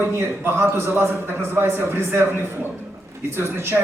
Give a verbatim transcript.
Сьогодні багато залазити, так називається, в резервний фонд. І це означає,